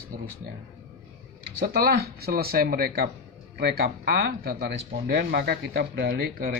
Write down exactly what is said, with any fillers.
seterusnya. Setelah selesai merekap rekap A, data responden, maka kita beralih ke